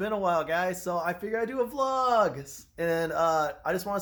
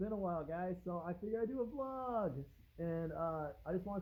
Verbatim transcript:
been a while, guys, so I figured I'd do a vlog, and uh, I just want to